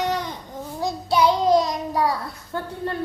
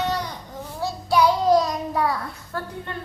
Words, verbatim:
മിഠായി വേണ്ട.